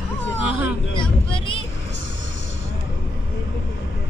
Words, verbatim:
Uh-huh.